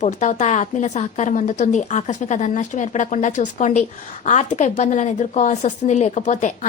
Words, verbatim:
పూర్తవుతాయి. ఆత్మీయుల సహకారం అందుతుంది. ఆకస్మిక ధననష్టం ఏర్పడకుండా చూసుకోండి. ఆర్థిక ఇబ్బందులను ఎదుర్కోవాల్సి వస్తుంది లేకపోతే